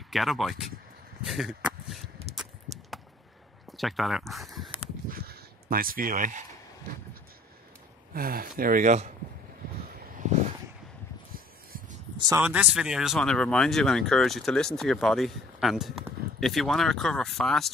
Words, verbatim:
get a bike. Check that out. Nice view, eh? Uh, there we go. So in this video I just want to remind you and encourage you to listen to your body, and if you want to recover fast